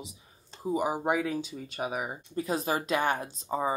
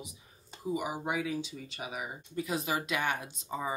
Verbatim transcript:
who are writing to each other because their dads are